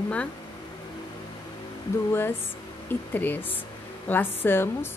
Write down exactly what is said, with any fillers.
uma, duas e três. Laçamos